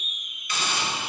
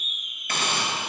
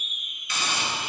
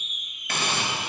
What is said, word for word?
(no speech)